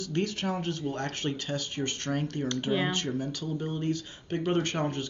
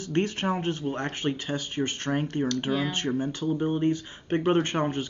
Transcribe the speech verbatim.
These challenges will actually test your strength, your endurance, yeah. your mental abilities. Big Brother challenges